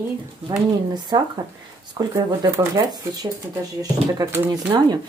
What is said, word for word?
И ванильный сахар. Сколько его добавлять, если честно, даже я что-то как бы не знаю.